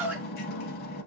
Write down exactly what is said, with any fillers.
(no speech)